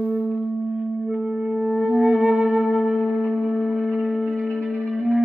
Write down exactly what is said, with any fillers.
(no speech)